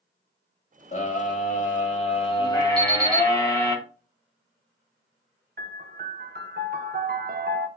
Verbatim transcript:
(no speech)